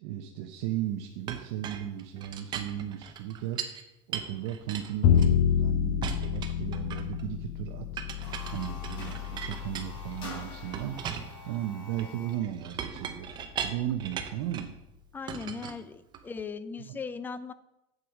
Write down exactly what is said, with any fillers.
işte şeymiş gibi, sevgiliymiş yani şeymiş gibi de okulda kantini kullandım. Başka yerlerde bir iki tur at. Sakınlık falan arasında. Tamam mı? Belki o zaman var. Onu demek, tamam mı? Aynen, eğer e, yüzeye inanmak